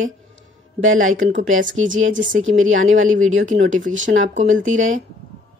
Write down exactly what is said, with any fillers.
Bell icon को press कीजिए जिससे कि मेरी आने वाली वीडियो की नोटिफिकेशन आपको मिलती रहे।